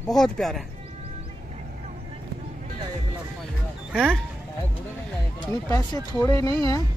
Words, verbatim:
बहुत प्यारा है हैं? नहीं पैसे थोड़े नहीं हैं।